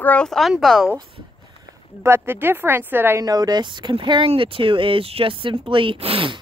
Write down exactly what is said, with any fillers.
growth on both, but the difference that I noticed comparing the two is just simply